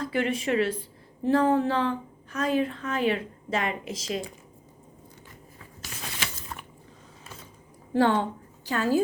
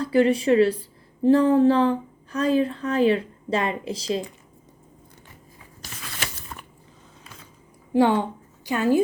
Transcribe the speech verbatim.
görüşürüz. No no, hayır hayır der eşi. No, can you